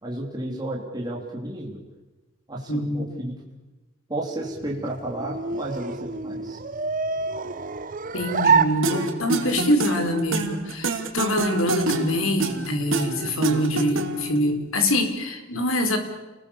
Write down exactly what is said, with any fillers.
Mas o três, olha, ele é um filme lindo. Assim, um filme que posso ser suspeito para falar, mas eu gostei demais. Entendi. Vou dar uma pesquisada mesmo. Eu tava lembrando também, é, você falou de filme... Assim, não é exatamente...